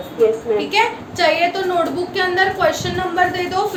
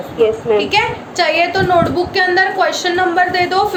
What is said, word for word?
yes, ठीक है, चाहिए तो नोटबुक के अंदर क्वेश्चन नंबर दे दो,